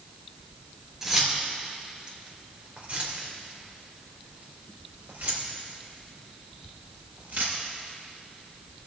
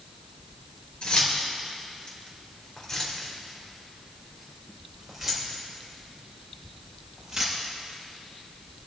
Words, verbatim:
(no speech)